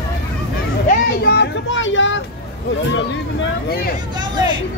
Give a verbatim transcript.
Hey, y'all, come on, y'all. Oh, so you're leaving now? Yeah, you go in.